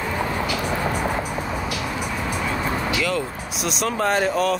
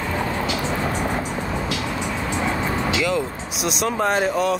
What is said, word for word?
Yo, so somebody off